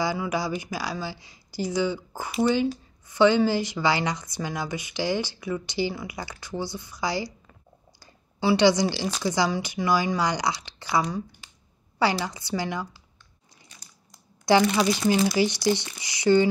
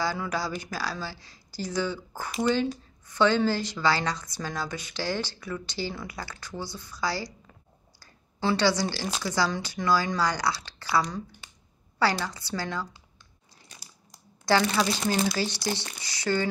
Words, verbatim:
Und da habe ich mir einmal diese coolen Vollmilch-Weihnachtsmänner bestellt, gluten- und laktosefrei. Und da sind insgesamt neun mal acht Gramm Weihnachtsmänner. Dann habe ich mir einen richtig schönen